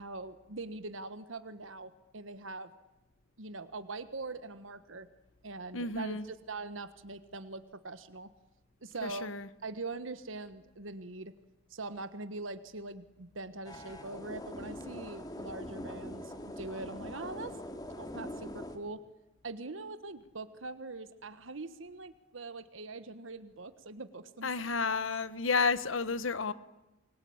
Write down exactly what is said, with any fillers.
how they need an album cover now, and they have, you know, a whiteboard and a marker, and mm-hmm. that is just not enough to make them look professional. So For sure. I do understand the need. So I'm not going to be like too like bent out of shape over it. But when I see larger bands do it, I'm like, oh, that's, that's not super cool. I do know with like book covers, uh, have you seen like the like A I generated books, like the books themselves? I have, yes. Oh, those are all